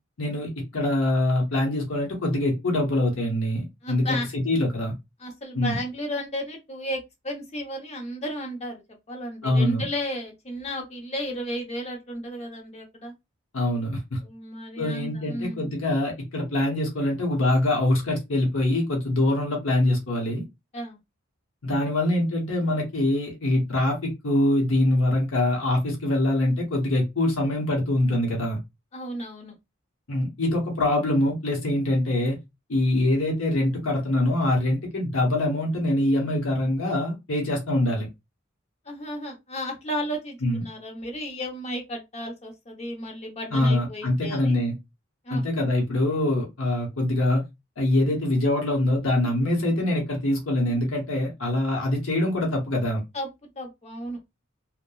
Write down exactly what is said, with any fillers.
నేను ఇక్కడ ప్లాన్ చేసుకోవాలంటే కొద్దిగా ఎక్కువ డబ్బులవుతాయండి. ఆ! బా ఎందుకంటే సిటీలో కదా! అసలు హ్మ్. బెంగుళూరు అంటేనే టూ ఎక్స్‌పెన్సివ్ అని అందరూ అంటారు చెప్పాలంటే. అవును. రెంటులే చిన్న ఒక ఇల్లే ఇరవై ఐదు వేలు అట్లుంటది గదండీ అక్కడ. అవును. హ్మ్. మరి సో, అంత ఏంటంటే హ్మ్. కొద్దిగా ఇక్కడ ప్లాన్ జేసుకోవాలంటే ఒక బాగా ఔట్‌స్కట్స్‌కెళ్ళిపోయి కొంచెం దూరంలో ప్లాన్ జేసుకోవాలి. ఆ! దానివల్ల ఏంటంటే మనకి ఈ ట్రాఫిక్కు దీని వరంక ఆఫీస్‌కి వెళ్ళాలంటే కొద్దిగా ఎక్కువ సమయం పడుతూ ఉంటుంది కదా! అవునవును. హ్మ్. ఇదొక ప్రాబ్లము. ప్లస్ ఏంటంటే ఈ ఏదైతే రెంట్ కడతన్నానో ఆ రెంట్‌కి డబుల్ అమౌంట్ నేను ఈఎంఐ పరంగా పే చేస్తా ఉండాలి. ఆహాహా! ఆ! అట్లా హ్మ్. ఆలోచించుకున్నారా మీరు? ఈఎంఐ కట్టాల్సొస్తది. మళ్ళీ ఆ! బర్డెన్ అంతే అయిపోయిద్ది అని. కదండీ. ఆ! అంతే కదా! ఇప్పుడు ఆహ్, కొద్దిగా ఏదైతే విజయవాడలో ఉందో దాన్ని అమ్మేసైతే నేనిక్కడ తీసుకోలేను. ఎందుకంటే అలా అది చేయడం కూడా తప్పు కదా! తప్పు, తప్పు. అవును.